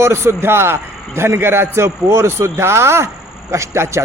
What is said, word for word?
पोर सुद्धा धनगराचं पोर सुद्धा कष्टाच्या